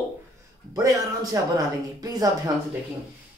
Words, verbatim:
बड़े आराम से आप बना लेंगे। प्लीज़ आप ध्यान से देखेंगे।